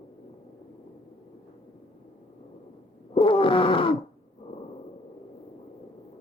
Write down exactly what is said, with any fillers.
(no speech)